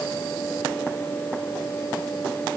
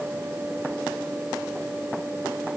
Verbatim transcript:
(no speech)